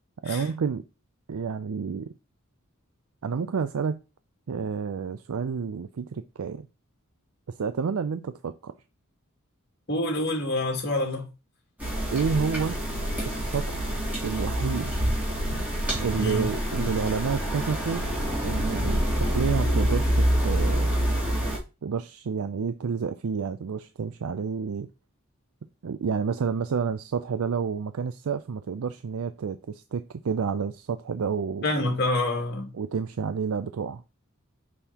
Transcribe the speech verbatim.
انا ممكن يعني انا ممكن اسالك آه، سؤال فيه تريكاية، بس اتمنى ان انت تفكر. قول قول وسيب على الله. ايه هو السطح الوحيد اللي, اللي العلماء اكتشفوا ان هي ما بتقدرش ت- تقدرش يعني ايه تلزق فيه، يعني تقدرش تمشي عليه. يعني مثلا مثلا السطح ده لو مكان السقف ما تقدرش ان هي ت- تستك كده على السطح ده و... فاهمك اه. وتمشي عليه، لا بتقع.